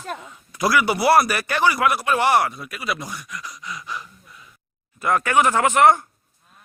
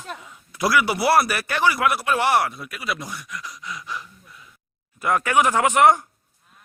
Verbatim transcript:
저기는 너 뭐하는데? 깨구리 그만 잡고 빨리 와. 깨구리 잡는 거. 자, 깨구리 다 잡았어?